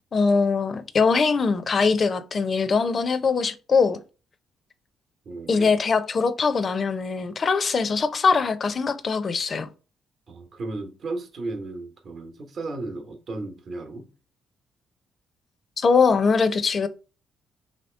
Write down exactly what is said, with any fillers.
어, 여행 가이드 같은 일도 한번 해보고 싶고, 음. 이제 대학 졸업하고 나면은 프랑스에서 석사를 할까 생각도 하고 있어요. 아, 그러면 프랑스 쪽에는 그러면 석사는 어떤 분야로? 저 아무래도 지금